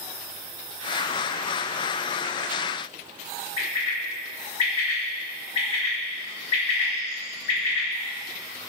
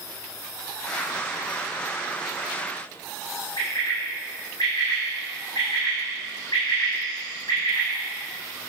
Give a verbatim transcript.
(no speech)